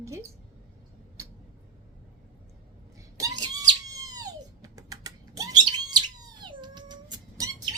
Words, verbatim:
Gel.